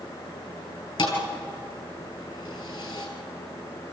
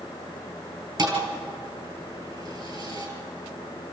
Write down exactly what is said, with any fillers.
(no speech)